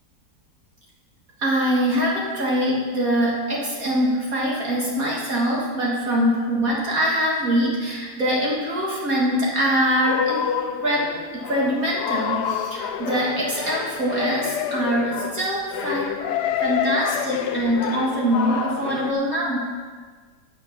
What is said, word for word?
I haven't tried the X M five S myself, but from what I have read, the improvements are incred- incremental. The X M four S are still fa- fantastic and often more affordable now.